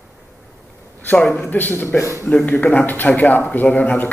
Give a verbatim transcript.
Sorry, this is the bit, Luke, you're going to have to take out because I don't have the